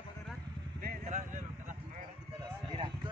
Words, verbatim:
Tara, tara.